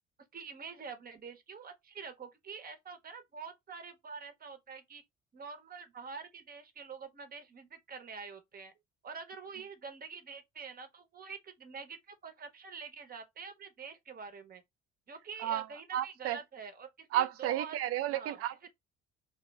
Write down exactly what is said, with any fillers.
उसकी इमेज है अपने देश की वो अच्छी रखो, क्योंकि ऐसा होता है ना बहुत सारे बार ऐसा होता है कि नॉर्मल बाहर के देश के लोग अपना देश विजिट करने आए होते हैं, और अगर वो ये गंदगी देखते हैं ना तो वो एक नेगेटिव परसेप्शन लेके जाते हैं अपने देश के बारे में, जो कि हाँ, अ, कहीं ना आप कहीं सही गलत है। और किसी आप सही त्योहार, कह रहे हो, लेकिन हाँ आप किसी,